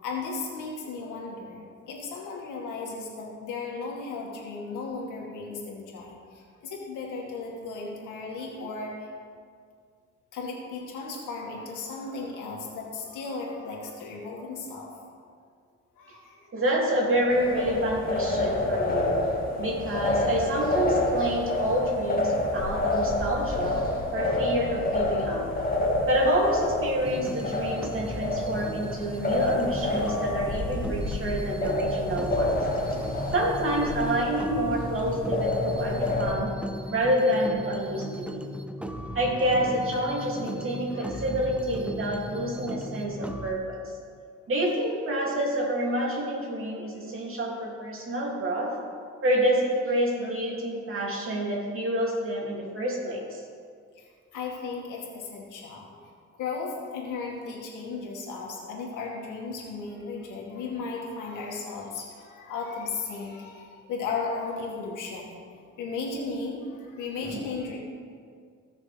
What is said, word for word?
And this makes me wonder if someone realizes that their long held dream no longer brings them joy. Is it better to let go entirely, or can it be transformed into something else that still reflects the evolving self? That's a very relevant question for me because I sometimes cling to old dreams out of nostalgia or fear of giving up. But I've always experienced the dreams then transform into real ambitions that are even richer than the original ones. Sometimes aligning more closely with who I become rather than who I used to be. I guess the challenge is maintaining flexibility without losing a sense of purpose. Do you think the process of reimagining dream is essential for personal growth, or does it raise diluting passion that fuels them in the first place? I think it's essential. Growth inherently changes us, and if our dreams remain rigid, we might find ourselves out of sync with our own evolution. Reimagining, reimagining